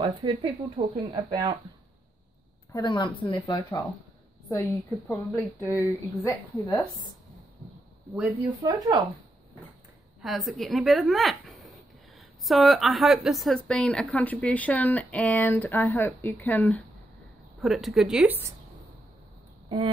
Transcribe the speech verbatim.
I've heard people talking about having lumps in their Floetrol. So you could probably do exactly this with your Floetrol. How does it get any better than that? So I hope this has been a contribution, and I hope you can put it to good use.